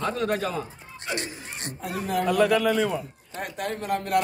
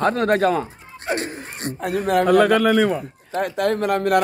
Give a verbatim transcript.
Har na da jama. Ani mera. Allah kan la ne ma. Tai tai mera mera.